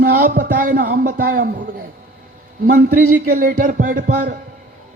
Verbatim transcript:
ना आप बताए ना हम बताए, हम भूल गए। मंत्री जी के लेटर पैड पर